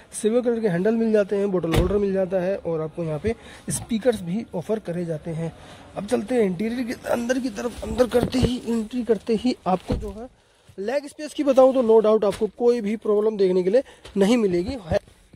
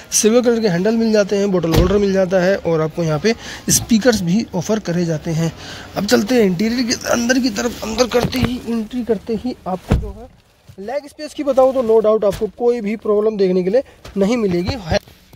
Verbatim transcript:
Silver colour के handle मिल जाते हैं, बोतल होल्डर मिल जाता है और आपको यहाँ पे स्पीकर्स भी ऑफ़र करे जाते हैं। अब चलते हैं इंटीरियर के अंदर की तरफ। अंदर करते ही एंट्री करते ही आपको जो है लेग स्पेस की बताऊँ तो नो डाउट आपको कोई भी प्रॉब्लम देखने के लिए नहीं मिलेगी।